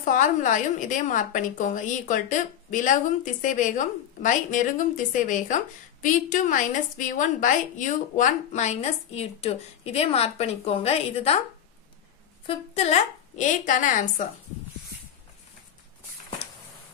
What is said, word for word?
ஃபார்முலாயும் இதே மார்க் பண்ணிக்கோங்க. Equal to விலகும் திசைவேகம் பை நெருங்கும் திசைவேகம் v two minus v one by u one minus u two. இதே மார்க் பண்ணிக்கோங்க. இதுதான் fifth ல A கான ஆன்சர்.